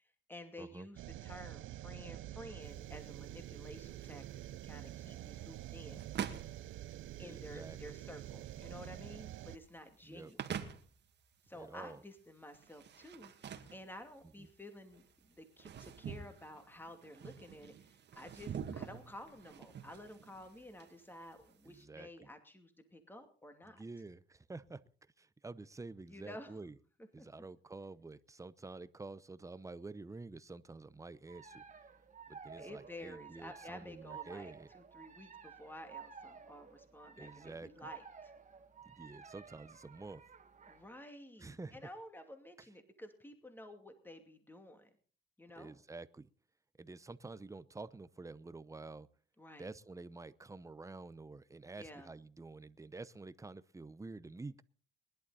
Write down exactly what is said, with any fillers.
And they Uh-huh. use the term "friend, friend" as a manipulation tactic to kinda keep you looped in in their their Exactly. circle, you know what I mean? But it's not Yep. genuine. So, At I all. distance myself too, and I don't be Mhm. feeling the c to care about how they're looking at it. I just I don't call 'em no more. I let 'em call me, and I decide which day Exactly. I choose to pick up or not. Yeah. I'm the same You exact know? way, is I don't call, but sometimes they call, sometimes I might let it ring, or sometimes I might answer. But then it's It like, "Dang, varies. I yeah, I may something in my go, like, head." two, three weeks before I answer or respond back, and they be Exactly. liked. Yeah, sometimes it's a month. Right, and I don't ever mention it because people know what they be doing, you know? Exactly, and then sometimes you don't talk to them for that little while, Right. that's when they might come around or and ask you how Yeah. you doing, and then that's when it kinda feel weird to me c